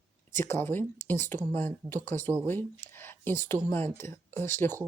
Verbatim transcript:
цікавий, інструмент доказовий, інструмент шляхом